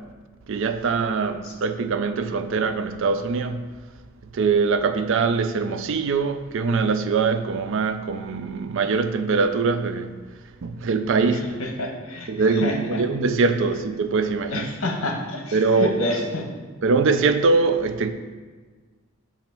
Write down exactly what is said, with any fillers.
que ya está prácticamente frontera con Estados Unidos. Este, la capital es Hermosillo, que es una de las ciudades como más, con mayores temperaturas de, del país. Es un desierto, si te puedes imaginar. Pero, pero un desierto este,